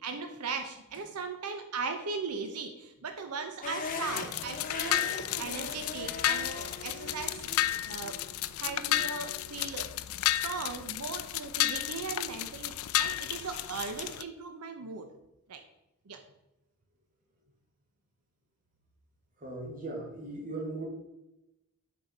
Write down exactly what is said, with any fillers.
and fresh. And sometimes I feel lazy, but once I start, I feel energetic and exercise uh, helps me uh, feel strong both physically and mentally, and it is uh, always improve my mood. Right? Yeah. Uh, yeah, y- your mood